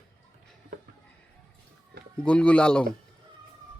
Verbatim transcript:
গুলগুল Alam.